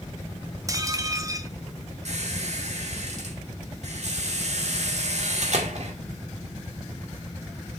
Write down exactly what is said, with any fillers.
(no speech)